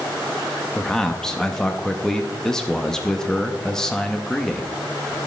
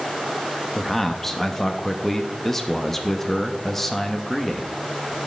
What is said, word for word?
Perhaps, I thought quickly, this was, with her, a sign of greeting.